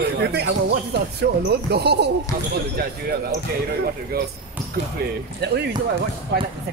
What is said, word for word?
You think I will watch this show alone? No! I was about to judge you. I was like, okay, you know, you watch the girls. Good play. The only reason why I watch Twilight